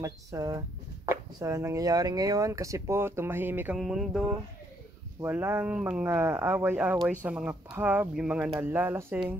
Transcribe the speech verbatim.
much sa sa nangyayari ngayon kasi po tumahimik ang mundo. Walang mga away-away sa mga pub, yung mga nalalasing.